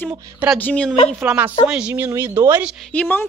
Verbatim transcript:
para diminuir inflamações, diminuir dores e manter